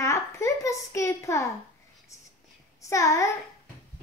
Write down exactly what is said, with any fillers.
Pooper Scooper. So